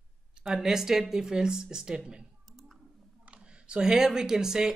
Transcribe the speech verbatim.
a nested if else statement. So here we can say